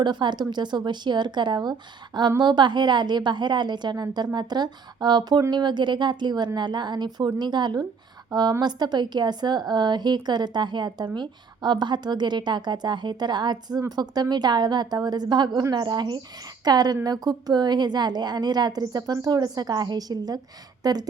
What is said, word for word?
थोडंफार तुमच्यासोबत शेअर करावं. मग बाहेर आले. बाहेर आल्याच्या नंतर मात्र फोडणी वगैरे घातली वरणाला आणि फोडणी घालून मस्तपैकी असं हे करत आहे. आता मी भात वगैरे टाकायचा आहे. तर आज फक्त मी डाळ भातावरच भागवणार आहे, कारण खूप हे झालं आहे आणि रात्रीचं पण थोडंसं काय आहे शिल्लक, तर